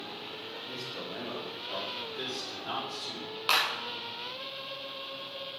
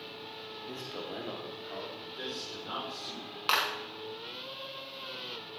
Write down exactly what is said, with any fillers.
This dilemma of this cannot suit